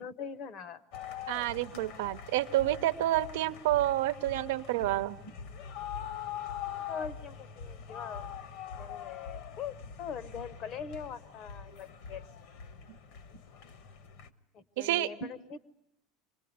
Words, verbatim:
No te dice nada. Ah, disculpad. ¿Estuviste todo el tiempo estudiando en privado? Todo el tiempo estudié en privado. Desde, todo, desde el colegio hasta el bachiller. Y sí. Pero sí,